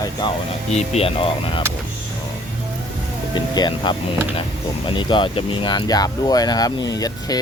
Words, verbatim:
ไฟเก่านะที่เปลี่ยนออกนะครับผมจะเป็นแกนพับมือนะผมอันนี้ก็จะมีงานหยาบด้วยนะครับนี่ยัดเค